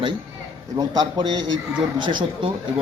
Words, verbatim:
এবং তারপরে এই পুজোর বিশেষত্ব এবং